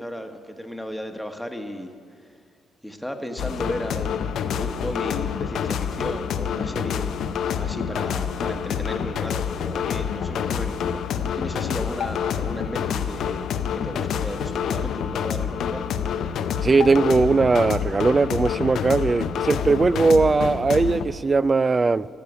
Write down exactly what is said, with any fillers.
Ahora que he terminado ya de trabajar y, y estaba pensando ver algo, un cómic de ciencia ficción o una serie así para, para entretenerme un rato, porque no se me ocurre. ¿Tienes así alguna, alguna en mente que, que te guste? Sí, tengo una regalona, como decimos acá, que siempre vuelvo a, a ella, que se llama